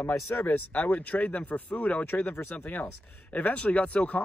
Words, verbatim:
my service, I would trade them for food. I would trade them for something else. It eventually got so complicated.